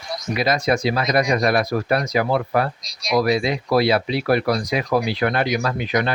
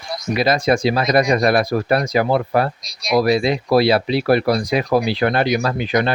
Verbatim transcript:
Gracias y más gracias a la sustancia morfa, obedezco y aplico el consejo millonario y más millonario